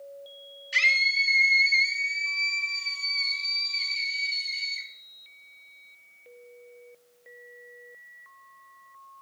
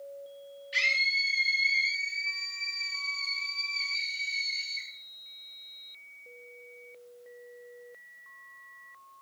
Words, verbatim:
(no speech)